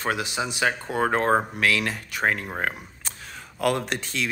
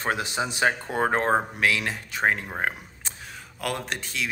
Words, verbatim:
for the Sunset Corridor main training room. All of the T V